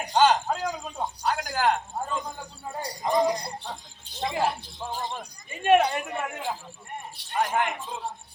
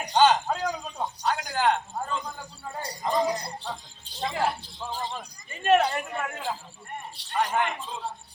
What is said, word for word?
அரியவன் கொண்டு வா. ஆகட்டுங்க. அரோமல்ல குன்னாடே. என்னடா? என்னடா? Hi hi.